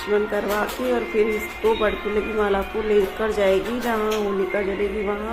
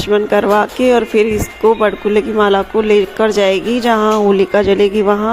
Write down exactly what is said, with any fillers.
लक्ष्मण करवा के और फिर इसको बड़कुले की माला को लेकर जाएगी जहाँ होलिका जलेगी वहाँ।